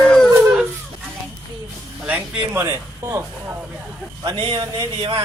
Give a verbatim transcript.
แรงฟิล์มแรงฟิล์มหมดเลยวันนี้วันนี้ดีมาก